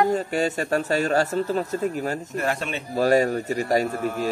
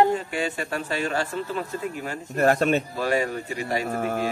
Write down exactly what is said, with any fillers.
Iya, kayak setan sayur asem tuh maksudnya gimana sih? Sayur asem nih, boleh lu ceritain sedikit.